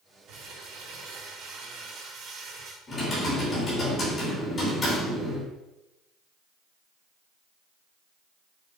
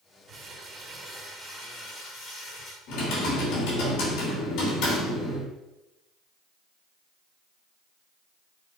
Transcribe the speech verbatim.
(no speech)